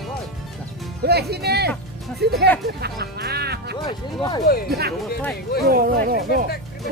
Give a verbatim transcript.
Oi, sini. Sini. Woi, sini, woi. No, no, no, no.